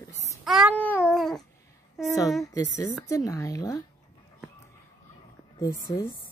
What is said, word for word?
So this is Denilah. This is